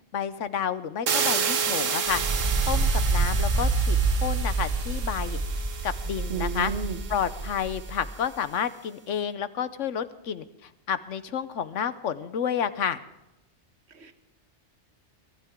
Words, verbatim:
ใบสะเดาหรือไม่ก็ใบยี่โฉงอะค่ะต้มกับน้ำแล้วก็ฉีดพ่นนะคะที่ใบกับดินอืนะคะมปลอดภัยผักก็สามารถกินเองแล้วก็ช่วยลดกลิ่นอับในช่วงของหน้าฝนด้วยอะค่ะ